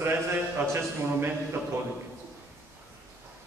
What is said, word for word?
streze acest monument catolic.